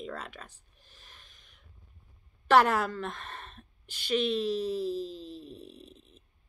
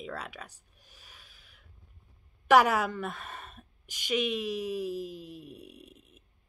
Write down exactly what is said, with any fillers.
your address. But, um, she